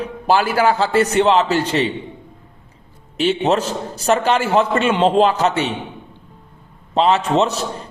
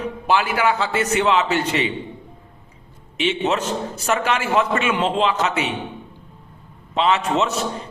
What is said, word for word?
પાલિકાના ખાતે સેવા આપેલ છે. એક વર્ષ સરકારી હોસ્પિટલ મહુવા ખાતે, પાંચ વર્ષ